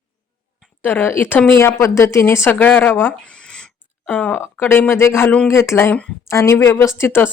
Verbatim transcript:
तर इथं मी या पद्धतीने सगळा रवा कढईमध्ये घालून घेतलाय आणि व्यवस्थित